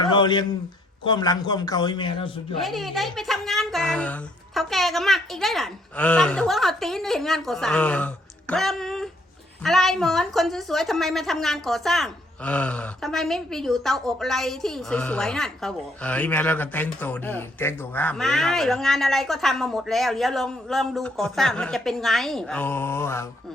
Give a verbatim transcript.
เราเลี้ยงความหลังความเก่าให้แม่เราสุดยอดดีได้ไปทำงานกันเท่าแก่ก็มักอีกได้หรอทำตัวหัวตีนเห็นงานก่อสร้างเริ่มอะไรหมอนคนสวยๆทำไมมาทำงานก่อสร้างทำไมไม่ไปอยู่เตาอบอะไรที่สวยๆนั่นเขาบอกเออแม่เราก็แต่งตัวดีแต่งตัวงามไม่โรงงานอะไรก็ทำมาหมดแล้วเดี๋ยวลองลองดูก่อสร้างมันจะเป็นไงโอ้